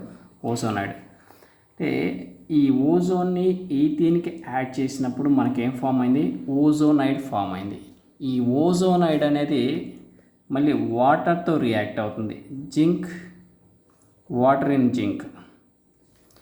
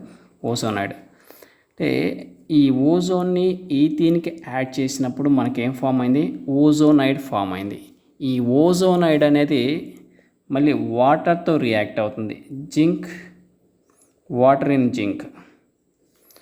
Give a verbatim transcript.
ఓజోనైడ్. అంటే ఈ ఓజోన్ని ఈథీన్కి యాడ్ చేసినప్పుడు మనకేం ఫామ్ అయింది, ఓజోనైడ్ ఫామ్ అయింది. ఈ ఓజోనైడ్ అనేది మళ్ళీ వాటర్తో రియాక్ట్ అవుతుంది. Zinc, water in zinc.